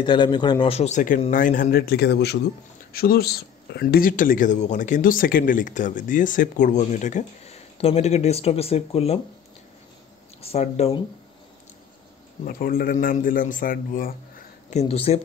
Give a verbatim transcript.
তাহলে আমি ওখানে নশো সেকেন্ড নাইন হান্ড্রেড লিখে দেবো, শুধু শুধু ডিজিটটা লিখে দেবো ওখানে, কিন্তু সেকেন্ডে লিখতে হবে। দিয়ে সেভ করবো আমি এটাকে। তো আমি এটাকে ডেস্কটপে সেভ করলাম, শাট ডাউন, ফোল্ডারের নাম দিলাম শাট বা, কিন্তু সেভ